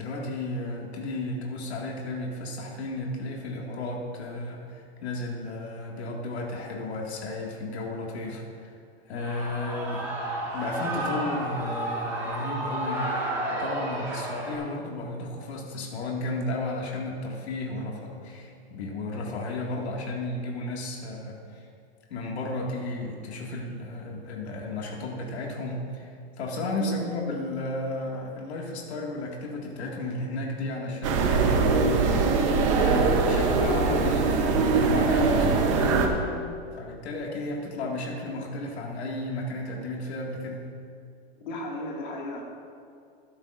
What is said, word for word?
دلوقتي تيجي تبص عليه تلاقيه بيتفسح فين؟ تلاقيه في الإمارات، آه، نازل آه، بيقضي وقت حلو، وقت سعيد في الجو لطيف. آه، بقى في تطور آه، رهيب أوي. طبعا السعودية برضه بقوا يضخوا فيها استثمارات جامدة أوي علشان الترفيه والرفاه بي- والرفاهية برضه عشان يجيبوا ناس آه، من بره تيجي تشوف ال- ال- النشاطات بتاعتهم. فبصراحة نفسي أجرب ال- اللايف ستايل والأكتيفيتي بتاعتهم اللي هناك دي علشان فبالتالي أكيد هي بتطلع بشكل مختلف عن أي مكان اتقدمت فيها قبل كده. دي حقيقة دي حقيقة